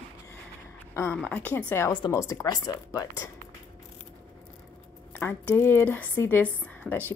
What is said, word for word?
Um, I can't say I was the most aggressive, but I did see this that she